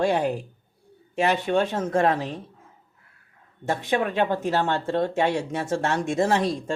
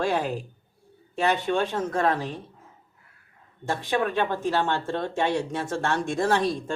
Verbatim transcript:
आहे त्या शिवशंकराने दक्ष प्रजापतीला मात्र त्या यज्ञाचं दान दिलं नाही, तर